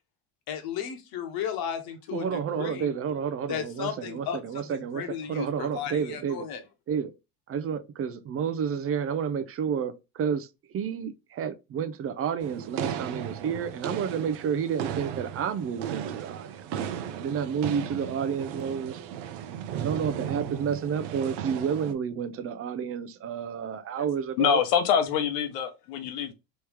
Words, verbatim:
at least you're realizing to hold a on, degree hold on, hold on, David, hold on, hold on, hold on, that something one second, one second, one second, hold on, hold on, hold on, David, yeah, David, go ahead. David, I just want, because Moses is here, and I want to make sure, because he had went to the audience last time he was here, and I wanted to make sure he didn't think that I moved him to the audience. I did not move you to the audience, Moses. I don't know if the app is messing up or if you willingly went to the audience uh, hours ago. No, sometimes when you leave the when you leave